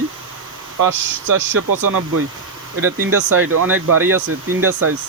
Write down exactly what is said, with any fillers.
পাঁচ চারশো পঁচানব্বই। এটা তিনটা সাইড অনেক ভারী আছে, তিনটা সাইজ।